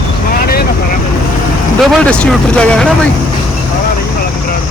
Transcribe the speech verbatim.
Double distributor ਜਗ੍ਹਾ ਹੈ ਨਾ ਬਾਈ।